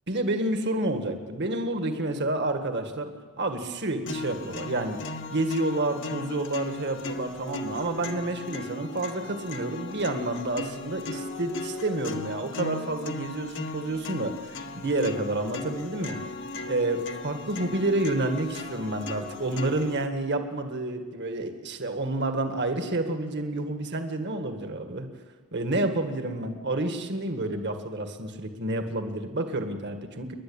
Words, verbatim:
Bir de benim bir sorum olacaktı. Benim buradaki mesela arkadaşlar abi sürekli şey yapıyorlar. Yani geziyorlar, tozuyorlar, şey yapıyorlar, tamam mı? Ama ben de meşgul insanım. Fazla katılmıyorum. Bir yandan da aslında iste, istemiyorum ya. O kadar fazla geziyorsun, tozuyorsun da bir yere kadar, anlatabildim mi? Ee, farklı hobilere yönelmek istiyorum ben de artık. Onların yani yapmadığı, böyle işte onlardan ayrı şey yapabileceğim bir hobi sence ne olabilir abi? Böyle ne yapabilirim ben? Arayış içindeyim böyle bir haftadır aslında, sürekli ne yapılabilir? Bakıyorum internette çünkü.